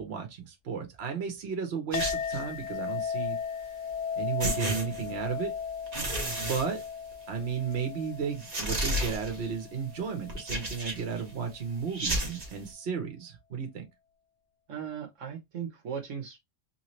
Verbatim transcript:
watching sports. I may see it as a waste of time because I don't see anyone getting anything out of it. But I mean, maybe they what they get out of it is enjoyment. The same thing I get out of watching movies and, and series. What do you think? Uh, I think watching